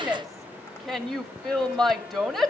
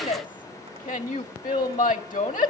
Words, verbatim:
Yes. Can you fill my donut?